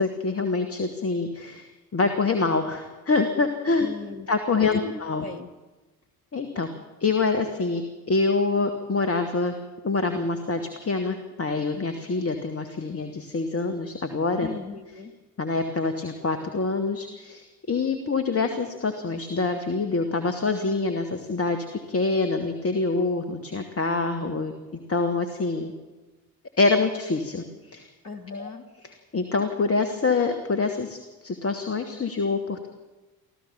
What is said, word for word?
Que realmente, assim, vai correr mal. Hum, Tá e correndo tudo mal. bem. Então, eu era assim, eu morava eu morava numa cidade pequena, aí eu e minha filha, tenho uma filhinha de seis anos agora, né, Uhum. mas na época ela tinha quatro anos, e por diversas situações da vida eu estava sozinha nessa cidade pequena, no interior, não tinha carro, então assim, era muito difícil. Aham. Então por essa por essas situações surgiu a oportu